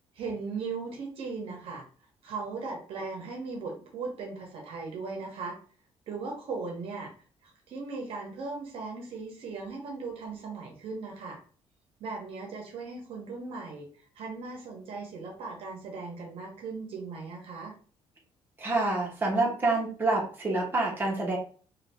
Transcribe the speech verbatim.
เห็นงิ้วที่จีนนะคะเขาดัดแปลงให้มีบทพูดเป็นภาษาไทยด้วยนะคะหรือว่าโขนเนี่ยที่มีการเพิ่มแสงสีเสียงให้มันดูทันสมัยขึ้นนะคะแบบนี้จะช่วยให้คนรุ่นใหม่หันมาสนใจศิลปะการแสดงกันมากขึ้นจริงไหมอะคะค่ะสำหรับการปรับศิลปะการแสดง